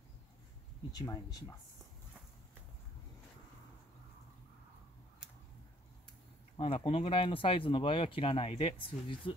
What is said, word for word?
いちまいにします。まだこのぐらいのサイズの場合は切らないで数日